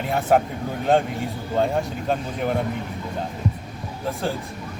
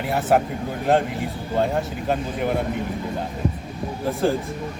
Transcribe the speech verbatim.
आणि हा सात फेब्रुवारीला रिलीज होतो आहे. हा श्रीकांत मोजेवारांनी लिहिलेला आहे. तसंच